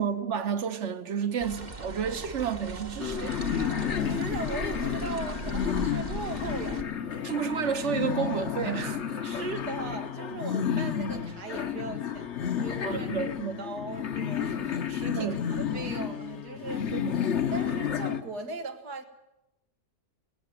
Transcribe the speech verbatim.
么不把它做成就是电子的？我觉得技术上肯定是支持电子的。对，其实我也不知道怎么是落后了。是不是为了收一个工本费？是的，就是我们办那个卡也需要钱，因为我到那个实体卡的费用，就是但是在国内的话。